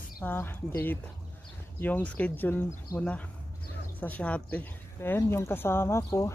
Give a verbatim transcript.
ah, gate. Yung schedule muna sa Shopee. Then yung kasama ko